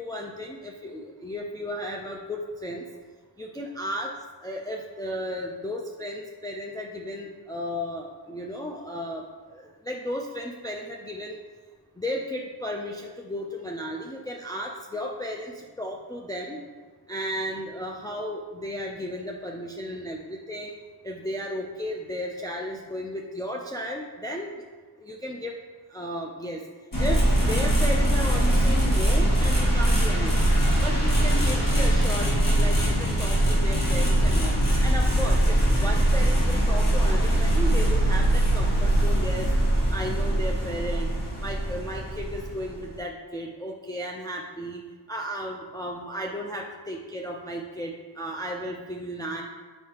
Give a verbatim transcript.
one thing, if you, if you have a good friends, you can ask uh, if uh, those friends parents are given, uh, you know uh, like those friends parents are given their kid permission to go to Manali. You can ask your parents to talk to them, and uh, how they are given the permission and everything. If they are okay, if their child is going with your child, then you can give, uh, yes. If their parents are also saying no, then you can't do anything. But you can give the assurance, like you can talk to their parents and all. And of course, if one parent will talk to another person, they will have that comfort zone. Yes, I know their parent. My my kid is going with that kid. Okay, I'm happy. Uh, um, um, I don't have to take care of my kid. Uh, I will feel nice.